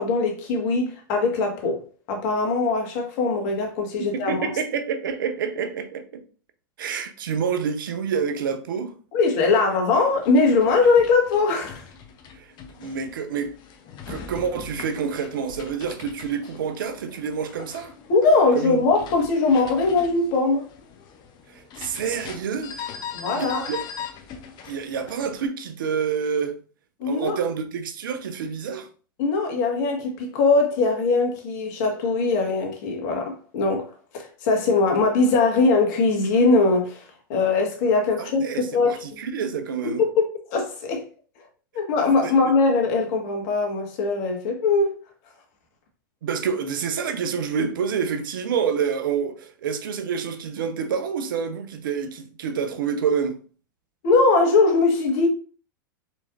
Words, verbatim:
pardon, les kiwis avec la peau. Apparemment, à chaque fois, on me regarde comme si j'étais un monstre. Tu manges les kiwis avec la peau? Oui, je les lave avant, mais je le mange avec la peau. Mais que mais que comment tu fais concrètement? Ça veut dire que tu les coupes en quatre et tu les manges comme ça? Non, je Comme une mords comme si je mordais dans une pomme. Sérieux? Voilà. Il y a y a pas un truc qui te en en Non, termes de texture qui te fait bizarre? non, il y a rien qui picote, il y a rien qui chatouille, il y a rien qui voilà. Donc ça, c'est ma ma bizarrerie en cuisine, heu heu, est-ce qu'il y a quelque Ah, chose que eh, c'est toi tu particulier ça quand même. je sais. Ma ma ma mère, elle elle comprend pas, ma sœur, elle fait: «Mmh». Parce que c'est ça la question que je voulais te poser effectivement, les on est-ce que c'est quelque chose qui te vient de tes parents ou c'est un goût qui t'est qui que tu as trouvé toi-même? Non, un jour, je me suis dit